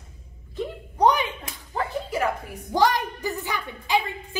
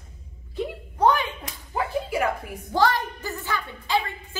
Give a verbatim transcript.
Can you, why? Why can you get up, please? Why does this happen every single